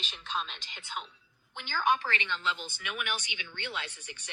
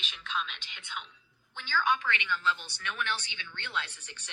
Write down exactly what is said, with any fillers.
comment hits home. When you're operating on levels no one else even realizes exist,